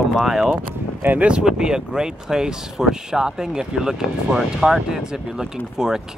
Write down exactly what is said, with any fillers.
mile. And this would be a great place for shopping if you're looking for tartans, if you're looking for a